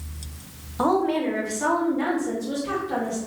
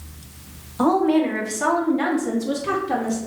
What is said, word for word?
All manner of solemn nonsense was talked on this